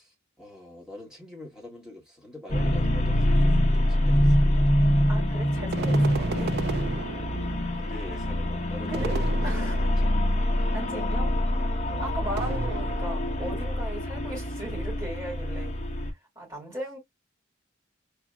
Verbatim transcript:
아 나는 챙김을 받아본 적이 없어서 근데 만약에 나도 받았으면 챙겨줬으면 아 그래? 잘 챙겨줬어? 근데 예산은 나는 안 챙겨? 아까 말하는 거 보니까 어딘가에 살고 있을 이렇게 얘기하길래 아 남자용